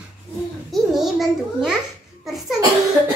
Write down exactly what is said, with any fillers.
Ini bentuknya persegi.